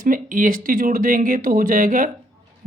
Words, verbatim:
इसमें E S T जोड़ देंगे तो हो जाएगा